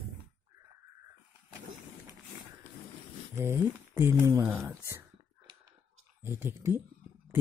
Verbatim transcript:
এই তিমি মাছ, এটি একটি